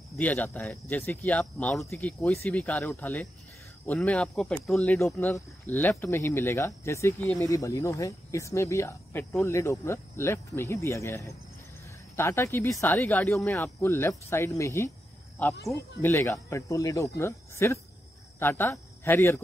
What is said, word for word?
दिया जाता है। जैसे कि आप मारुति की कोई सी भी कारें उठा ले, उनमें आपको पेट्रोल लिड ओपनर लेफ्ट में ही मिलेगा। जैसे कि ये मेरी बलिनो है, इसमें भी पेट्रोल लिड ओपनर लेफ्ट में ही दिया गया है। टाटा की भी सारी गाड़ियों में आपको लेफ्ट साइड में ही आपको मिलेगा पेट्रोल लिड ओपनर, सिर्फ टाटा हैरियर को